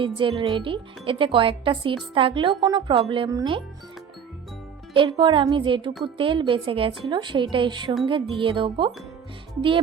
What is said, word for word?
Jail ready. এতে কয়েকটা seeds থাকলেও কোনো প্রবলেম নেই। এরপর আমি যেটুকু তেল বেঁচে গেছিলো সেইটা এর সঙ্গে দিয়ে দেবো। দিয়ে